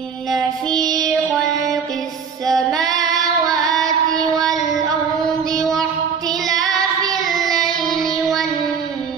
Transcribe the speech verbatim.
إن في خلق السماوات والأرض